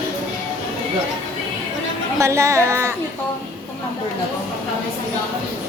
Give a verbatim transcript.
Pala.